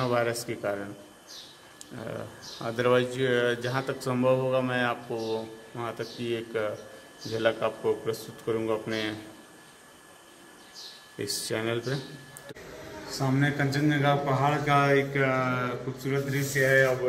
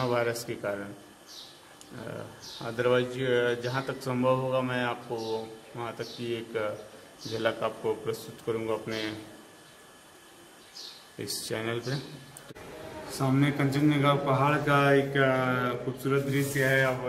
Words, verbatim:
Virus के कारण। Otherwise जहाँ तक संभव होगा मैं आपको वहाँ तक की एक झलक आपको प्रस्तुत करूँगा अपने इस चैनल पे। सामने कंचनजंगा पहाड़ का एक खूबसूरत दृश्य है। अब